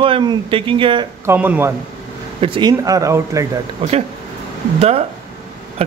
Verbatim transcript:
So I am taking a common one. It's in or out like that. Okay. The